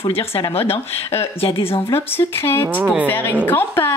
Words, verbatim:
faut le dire, c'est à la mode, hein. Euh, y a des enveloppes secrètes pour faire une campagne.